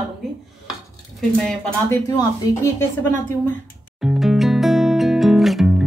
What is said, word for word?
डालूंगी। फिर मैं बना देती हूँ, आप देखिए कैसे बनाती हूँ मैं।